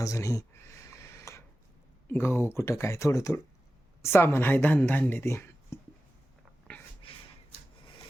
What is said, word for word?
अजूनही गहू कुठं काय थोडं थोडं सामान आहे, धान धान्य ते.